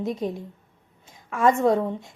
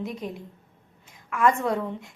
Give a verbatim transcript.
केली. आजवरून